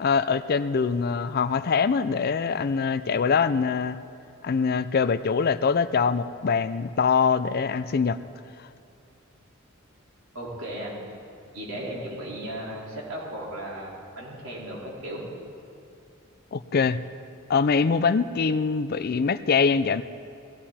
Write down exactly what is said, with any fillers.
ờ, ở trên đường ờ, Hoàng Hoa Thám á, để anh ờ, chạy qua đó anh ờ, anh ờ, kêu bà chủ là tối đó cho một bàn to để ăn sinh nhật. Ok anh, vì để em chuẩn bị uh, set up hoặc là bánh kem rồi các kiểu. Ok. Ờ mà em mua bánh kem vị matcha nha anh.